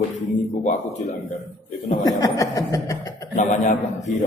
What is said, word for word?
Buat bumi kok aku dilanggar. Itu namanya apa? Namanya apa? Biro.